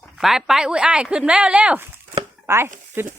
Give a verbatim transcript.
ไปไปอุ้ยอ้ายขึ้นเร็วเร็วไปขึ้น